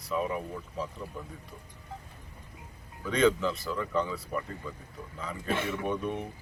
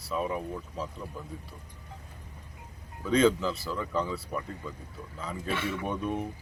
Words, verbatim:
ಸಾವಿರ ವೋಟ್ ಮಾತ್ರ ಬಂದಿತ್ತು, ಬರೀ ಹದಿನಾರು ಸಾವಿರ ಕಾಂಗ್ರೆಸ್ ಪಾರ್ಟಿಗೆ ಬಂದಿತ್ತು. ನಾನು ಗೆದ್ದಿರ್ಬೋದು,